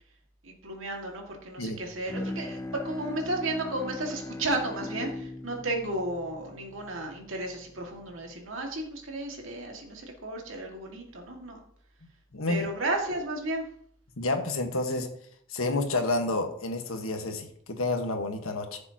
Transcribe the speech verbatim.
y plumeando, ¿no? Porque no sé qué hacer. Porque como me estás viendo, como me estás escuchando más bien, no tengo ningún interés así profundo, ¿no? Decir, no, ah, sí, buscaré, seré así, no seré corcha, algo bonito, ¿no? No. Pero gracias, más bien. Ya, pues entonces seguimos charlando en estos días, Ceci. Que tengas una bonita noche.